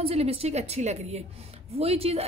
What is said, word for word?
कौन सी लिपस्टिक अच्छी लग रही है, वही चीज